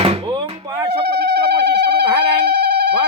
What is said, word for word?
ওম পাশ পবিত্র বশি সর্বধারাং